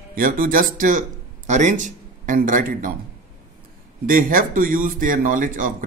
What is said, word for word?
You have to just uh, arrange and write it down. They have to use their knowledge of